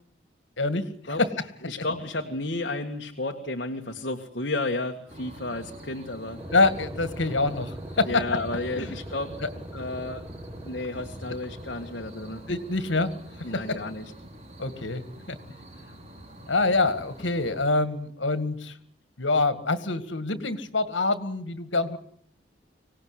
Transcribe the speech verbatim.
Ehrlich? Warum? Ich glaube, ich habe nie ein Sportgame angefasst. So früher, ja, FIFA als Kind, aber Ja, äh, das kenne ich auch noch. ja, aber ja, ich glaube, Ja. äh, ne, heutzutage bin ich gar nicht mehr da drinne. Ni nicht mehr? Nein, gar nicht. Okay. Ah ja, okay. Ähm, und ja, hast du so Lieblingssportarten, die du gern